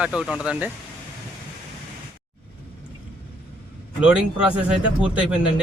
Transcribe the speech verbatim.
అటు ఒకటి ఉంటుందండి. లోడింగ్ ప్రాసెస్ అయితే పూర్తి అయిపోయిందండి.